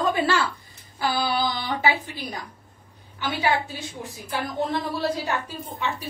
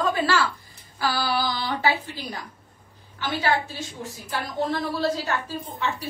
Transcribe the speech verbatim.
হবে না tight fitting না, আমি এটা আটত্রিশ করছি কারণ অন্যান্য গুলো যেটা আটত্রিশ